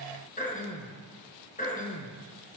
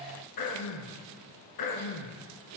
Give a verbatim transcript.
(no speech)